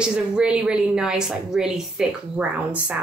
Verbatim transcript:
which is a really, really nice, like really thick round sound.